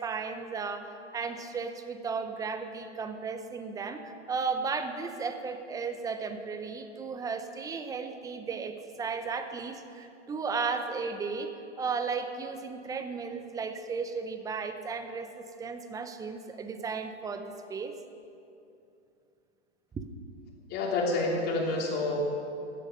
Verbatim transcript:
spines uh, and stretch without gravity compressing them. Uh, but this effect is uh, temporary. To uh, stay healthy, they exercise at least two hours a day, uh, like using treadmills, like stationary bikes and resistance machines designed for the space. Yeah, that's uh, incredible. So